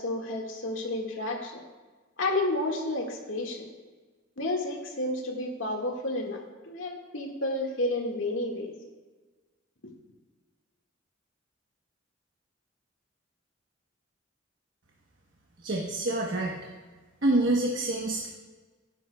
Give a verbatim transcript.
also helps social interaction and emotional expression. Music seems to be powerful enough to help people heal in many ways. Yes, you're right. And music seems